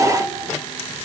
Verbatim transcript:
(no speech)